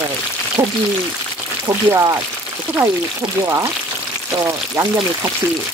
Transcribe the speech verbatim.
고기, 고기와, 후라이 고기와 또 양념이 같이